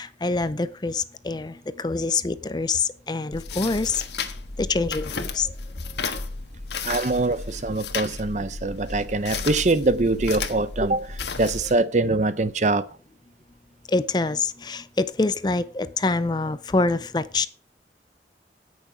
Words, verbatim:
I love the crisp air, the cozy sweaters, and of course, the changing rooms. I'm more of a summer person myself, but I can appreciate the beauty of autumn. There's a certain romantic charm. It does. It feels like a time uh, for reflection.